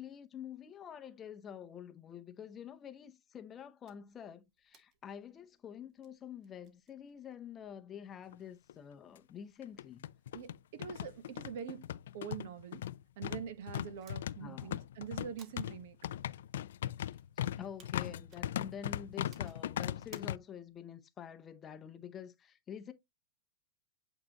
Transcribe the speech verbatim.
aged movie or it is a old movie? Because you know, very similar concept. I was just going through some web series and uh, they have this uh, recently. Yeah, it was a, it is a very old novel, and then it has a lot of Ah, movies, and this is a recent remake. okay, that then this uh, web series also has been inspired with that only because recently